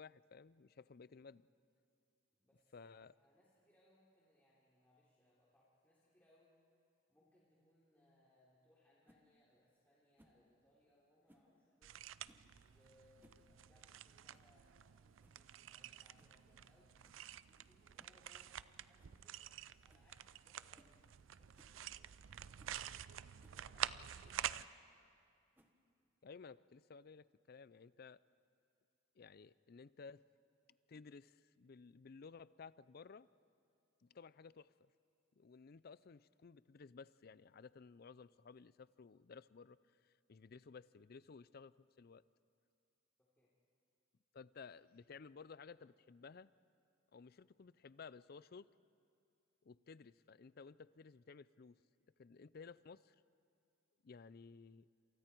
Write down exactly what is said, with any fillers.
واحد فاهم، مش هافهم بقية المادة. ف آه، ناس كتير قوي ممكن، يعني معلش قطعتك، ناس كتير قوي ممكن تكون آه، بتروح ألمانيا أو أسبانيا أو إيطاليا وهم معهمش فلوسهم، وبيبقى الجامعة كلها فلوس فلوس فلوس عليهم عليهم عليهم، أو بيكتشف إن هو هو نفسه معاه فلوس على عكس الدول التانية. ايوه، ما انا كنت لسه بقى جاي لك في الكلام. يعني انت، يعني ان انت تدرس بال... باللغة بتاعتك بره، دي طبعا حاجة تحفة. وان انت اصلا مش تكون بتدرس بس، يعني عادة معظم صحابي اللي سافروا ودرسوا بره مش بيدرسوا بس، بيدرسوا ويشتغلوا في نفس الوقت. اوكي. فانت بتعمل برضه حاجة انت بتحبها، او مش شرط تكون بتحبها بس هو شغل وبتدرس. فانت وانت بتدرس بتعمل فلوس. لكن انت هنا في مصر يعني